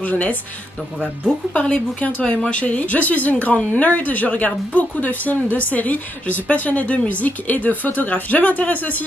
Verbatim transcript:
jeunesse, donc on va beaucoup parler bouquins toi et moi chérie. Je suis une grande nerd, je regarde beaucoup de films, de séries, je suis passionnée de musique et de photographie. Je m'intéresse aussi